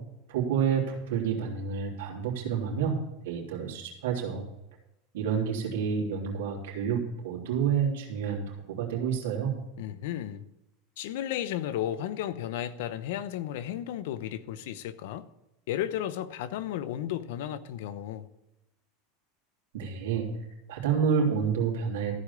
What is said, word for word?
보고의 부풀기 반응을 반복 실험하며 데이터를 수집하죠. 이런 기술이 연구와 교육 모두에 중요한 도구가 되고 있어요. 음흠. 시뮬레이션으로 환경 변화에 따른 해양 생물의 행동도 미리 볼 수 있을까? 예를 들어서 바닷물 온도 변화 같은 경우. 네, 바닷물 온도 변화에